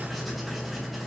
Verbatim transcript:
(no speech)